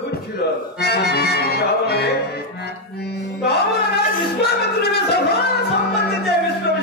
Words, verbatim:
विश्वामित्र में सभा संबंधित